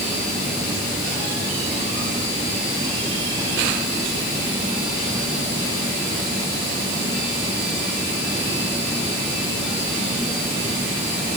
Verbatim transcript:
(no speech)